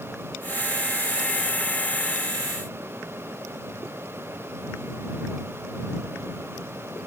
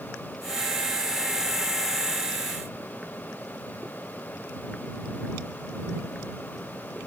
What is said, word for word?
(no speech)